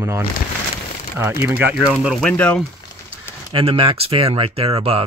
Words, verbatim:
on. Uh, even got your own little window and the Max fan right there above.